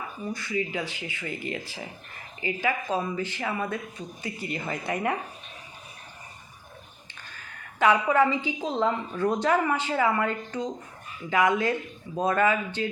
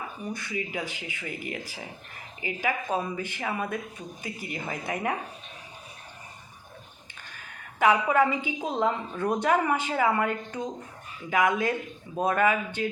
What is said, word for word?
মুসুরির ডাল শেষ হয়ে গিয়েছে। এটা কম বেশি আমাদের প্রত্যেকেরই হয়, তাই না? তারপর আমি কি করলাম, রোজার মাসের আমার একটু ডালের বড়ার যে